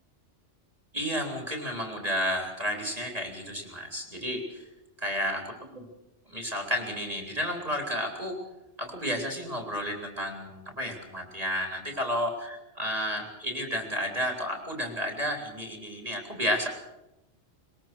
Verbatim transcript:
Iya, mungkin memang udah tradisinya kayak gitu sih, Mas. Jadi kayak aku tuh misalkan gini nih, di dalam keluarga aku, aku biasa sih ngobrolin tentang apa ya, kematian. Nanti kalau, eee, ini udah nggak ada atau aku udah nggak ada, ini ini ini, aku biasa